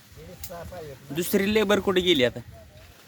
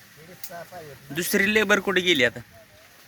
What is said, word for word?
दुसरी लेबर कुठे गेली आता?